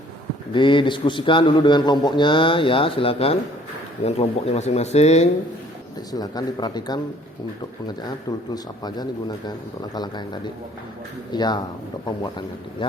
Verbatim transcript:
Didiskusikan dulu dengan kelompoknya ya, silakan dengan kelompoknya masing-masing. Silakan diperhatikan untuk pengerjaan tools-tools apa aja digunakan untuk langkah-langkah yang tadi. Ya, untuk pembuatan tadi ya.